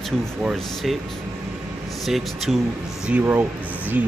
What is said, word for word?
two four six, six two zero zero.